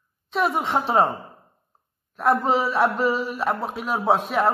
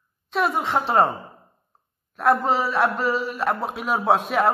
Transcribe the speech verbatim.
ثلاث الخطرة لعب لعب لعب وقيل ربع ساعة